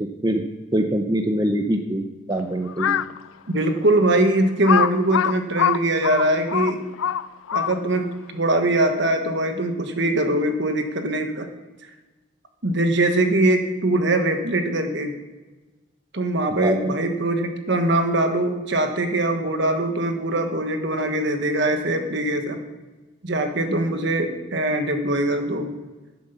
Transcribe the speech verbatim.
फिर कोई कंपनी तुम्हें लेगी क्यों काम करने के लिए। बिल्कुल भाई, इसके मॉडल को इतना ट्रेंड किया जा रहा है कि अगर तुम्हें थोड़ा भी आता है तो भाई तुम कुछ भी करोगे, कोई दिक्कत नहीं कर। जैसे कि एक टूल है रेपलेट करके, तुम वहाँ पे भाई प्रोजेक्ट का नाम डालो, चाहते कि आप वो डालो, तुम्हें पूरा प्रोजेक्ट बना के दे देगा ऐसे एप्लीकेशन, जाके तुम उसे डिप्लॉय कर दो।